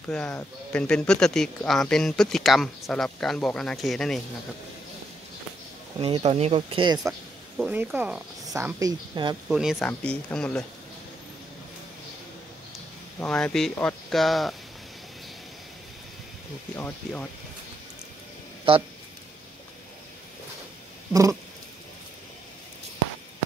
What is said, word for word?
เพื่อเป็นเป็นพฤติอ่าเป็นพฤติกรรมสำหรับการบอกอาณาเขตนั่นเองนะครับอันนี้ตอนนี้ก็แค่สักพวกนี้ก็สามปีนะครับพวกนี้สามปีทั้งหมดเลยลองไอพี่ออดก็พี่ออดพี่ออดตัด